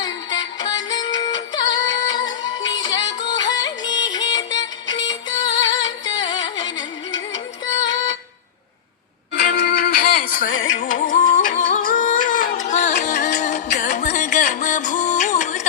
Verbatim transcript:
स्वरूप गम गम भूत